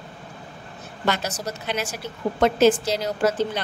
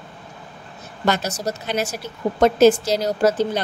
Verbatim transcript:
भातासोबत खाण्यासाठी खूपच टेस्टी आणि अप्रतिम लागते.